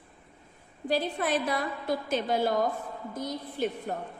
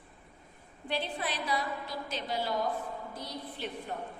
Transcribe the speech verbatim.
Verify the truth table of D flip-flop.